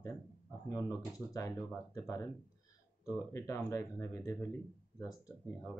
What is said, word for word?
দেন আপনি অন্য কিছু চাইলেও বাঁধতে পারেন। তো এটা আমরা এখানে বেঁধে ফেলি। জাস্ট আপনি হালকা